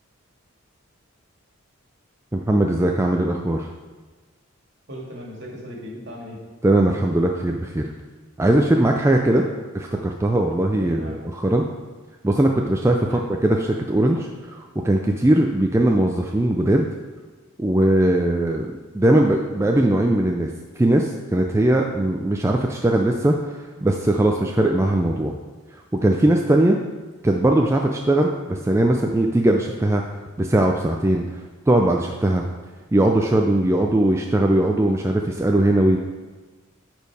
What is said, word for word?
يا محمد، ازيك؟ عامل ايه؟ الاخبار؟ كله تمام، ازيك يا صديقي؟ انت عامل ايه؟ تمام، الحمد لله، بخير بخير. عايز اشير معاك حاجه كده افتكرتها والله مؤخرا. بص، انا كنت بشتغل في تمام. فتره كده في شركه اورنج، وكان كتير بيكلم موظفين جداد. ودايما ب- بقابل نوعين من الناس. في ناس كانت هي م- مش عارفه تشتغل لسه، بس خلاص مش فارق معاها الموضوع. وكان في ناس تانية كانت برضو مش عارفه تشتغل، بس يعني هي مثلا ايه، تيجي قبل شفتها بساعه وبساعتين، تقعد بعد شفتها، يقعدوا شويه، يقعدوا يشتغلوا، يقعدوا مش عارف يسالوا هنا.